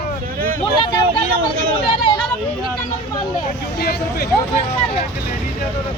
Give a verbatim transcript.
ਮੁੰਡਾ ਕੰਮ ਕਰਨਾ ਮਜਬੂਰ ਹੈ ਇਹਨਾਂ ਦਾ ਨਿਕਲਣ ਨੂੰ ਮੰਨਦੇ ਆ